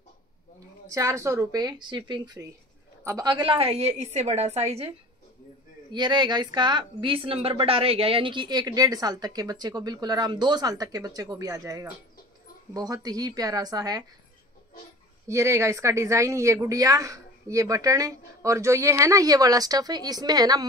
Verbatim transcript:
चार सौ रुपये शिपिंग फ्री। अब अगला है ये इससे बड़ा साइज, ये रहेगा इसका बीस नंबर बड़ा रहेगा, यानी कि एक डेढ़ साल तक के बच्चे को बिल्कुल आराम, दो साल तक के बच्चे को भी आ जाएगा। बहुत ही प्यारा सा है। ये रहेगा इसका डिजाइन, ये गुड़िया, ये बटन, और जो ये है ना ये वाला स्टफ है, इसमें है ना